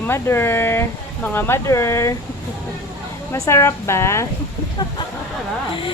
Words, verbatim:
Mother, mga mother. Masarap ba?